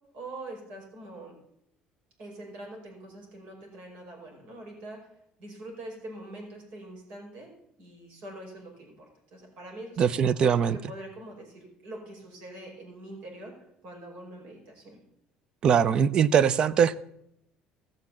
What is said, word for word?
o estás como eh, centrándote en cosas que no te traen nada bueno, ¿no? Ahorita disfruta este momento, este instante y solo eso es lo que importa. Entonces, para mí eso es como, te Definitivamente. podría como decir lo que sucede en mi interior cuando hago una meditación. Claro, in interesante